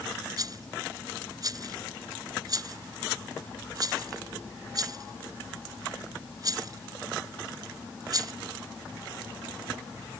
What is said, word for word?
(no speech)